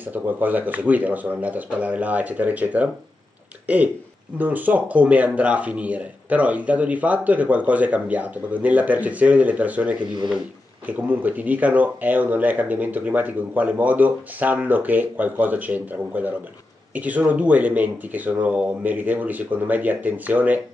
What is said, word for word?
è stato qualcosa che ho seguito, no? Sono andato a spalare là, eccetera eccetera, e non so come andrà a finire, però il dato di fatto è che qualcosa è cambiato proprio nella percezione delle persone che vivono lì, che comunque ti dicano è o non è cambiamento climatico, in quale modo, sanno che qualcosa c'entra con quella roba lì. E ci sono due elementi che sono meritevoli secondo me di attenzione